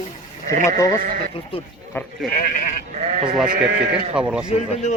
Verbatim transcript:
жиырма тоғыз қырық төрт қырық төрт. Қызыл әскердік екен, хабарласыңыздар.